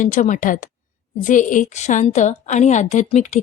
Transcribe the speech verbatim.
त्यांच्या मठात, जे एक शांत आणि आध्यात्मिक ठिकाण